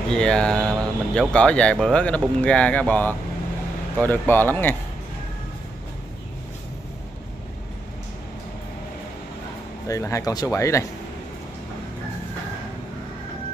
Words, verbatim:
Vì à, mình dẫu cỏ vài bữa cái nó bung ra cái bò, coi được bò lắm nha. Đây là hai con số bảy đây.